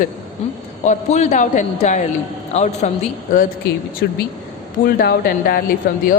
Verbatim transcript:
hmm? or pulled out entirely out from the earth cave. It should be pulled out entirely from the earth.